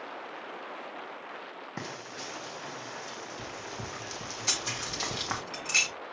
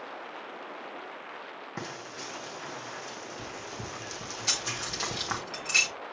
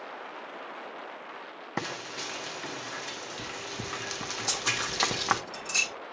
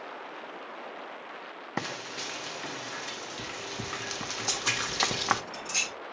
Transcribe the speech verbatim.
(no speech)